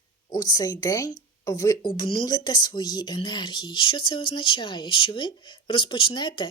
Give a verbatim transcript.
У цей день ви обнулите свої енергії. Що це означає? Що ви розпочнете